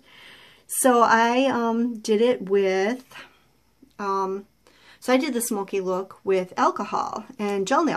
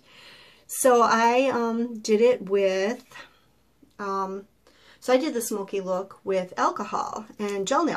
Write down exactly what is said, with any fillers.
So I um, did it with, um, so I did the smoky look with alcohol and gel nail